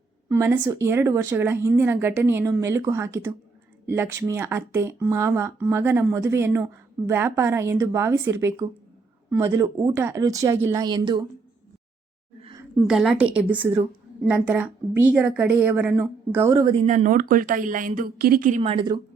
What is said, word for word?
ಮನಸ್ಸು ಎರಡು ವರ್ಷಗಳ ಹಿಂದಿನ ಘಟನೆಯನ್ನು ಮೆಲುಕು ಹಾಕಿತು. ಲಕ್ಷ್ಮಿಯ ಅತ್ತೆ ಮಾವ ಮಗನ ಮದುವೆಯನ್ನು ವ್ಯಾಪಾರ ಎಂದು ಭಾವಿಸಿರಬೇಕು. ಮೊದಲು ಊಟ ರುಚಿಯಾಗಿಲ್ಲ ಎಂದು ಗಲಾಟೆ ಎಬ್ಬಿಸಿದ್ರು. ನಂತರ ಬೀಗರ ಕಡೆಯವರನ್ನು ಗೌರವದಿಂದ ನೋಡ್ಕೊಳ್ತಾ ಇಲ್ಲ ಎಂದು ಕಿರಿಕಿರಿ ಮಾಡಿದ್ರು.